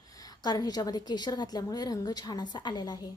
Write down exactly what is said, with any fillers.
कारण ह्याच्यामध्ये केशर घातल्यामुळे रंग छान असा आलेला आहे.